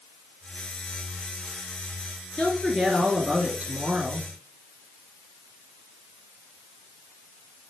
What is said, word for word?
He'll forget all about it tomorrow.